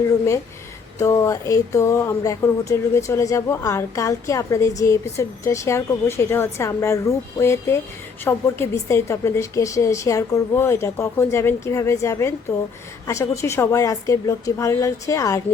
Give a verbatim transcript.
রুমে। তো এই তো আমরা এখন হোটেল রুমে চলে যাব। আর কালকে আপনাদের যে এপিসোডটা শেয়ার করব সেটা হচ্ছে আমরা রূপওয়েতে সম্পর্কে বিস্তারিত আপনাদেরকে শেয়ার করব, এটা কখন যাবেন কিভাবে যাবেন। তো আশা করছি সবার আজকের ব্লগটি ভালো লাগছে। আর